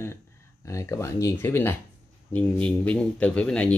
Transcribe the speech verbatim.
À, các bạn nhìn phía bên này, nhìn nhìn bên từ phía bên này nhìn